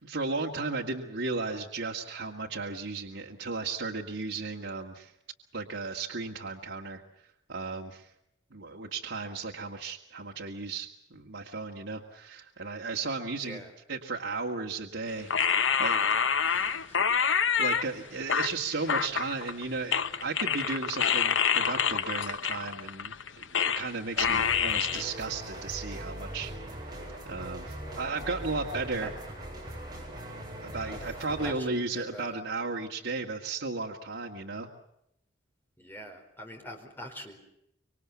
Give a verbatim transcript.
For a long time, I didn't realize just how much I was using it until I started using um, like a screen time counter, um, wh- which times like how much how much I use my phone, you know. And I, I saw him using Yeah. it for hours a day, like like uh, it- it's just so much time, and you know I could be doing something productive during that time, and it kind of makes me almost disgusted to see how much. Um, I- I've gotten a lot better about. I probably only use Absolutely. it about an hour each day, but it's still a lot of time, you know. Yeah. I mean, I've actually